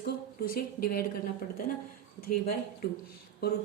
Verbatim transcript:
इसको टू से डिवाइड करना पड़ता है ना, थ्री बाई टू। और